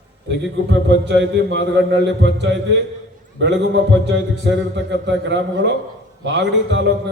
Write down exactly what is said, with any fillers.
ತೆಗಿಕುಪ್ಪೆ ಪಂಚಾಯಿತಿ, ಮಾದಗಂಡಹಳ್ಳಿ ಪಂಚಾಯಿತಿ, ಬೆಳಗುಮ್ಮ ಪಂಚಾಯಿತಿಗೆ ಸೇರಿರ್ತಕ್ಕಂಥ ಗ್ರಾಮಗಳು ಮಾಗಡಿ ತಾಲೂಕಿನ